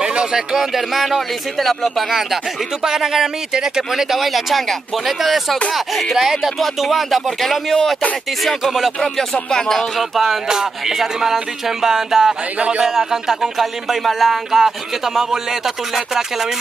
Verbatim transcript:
En los esconde, hermano, le hiciste la propaganda. Y tú para ganar a mí tienes que ponerte a bailar changa. Ponete a desahogar, traete a toda tu banda, porque lo mío está en extinción como los propios Osos Panda. Como Osos Panda, esa rima la han dicho en banda. Me volver a cantar con Kalimba y Malanga, que está más boleta tus letras que la misma.